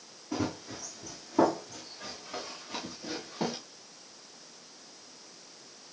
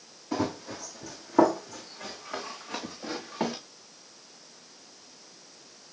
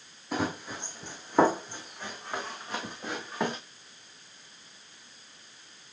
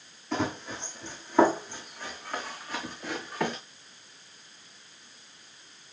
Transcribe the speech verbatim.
(no speech)